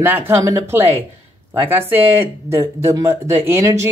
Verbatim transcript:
not come into play. Like I said, the the the energy